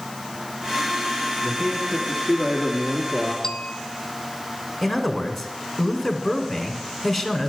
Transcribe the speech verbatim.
In other words, Luther Burbank has shown us